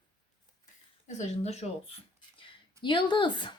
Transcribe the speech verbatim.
Mesajın da şu olsun. Yıldız.